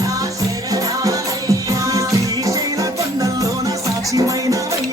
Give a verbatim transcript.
శ్రీశైల కొండల్లోన సాక్షిమైన